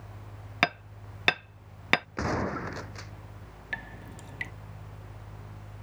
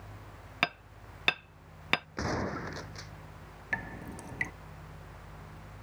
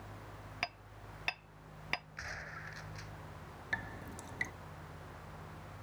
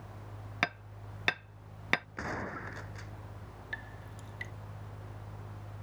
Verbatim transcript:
(no speech)